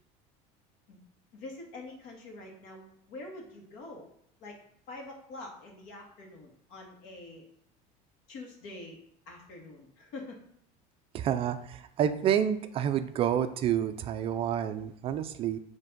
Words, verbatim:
Visit any country right now, where would you go? Like five o'clock in the afternoon on a Tuesday afternoon. Yeah, I think I would go to Taiwan, honestly.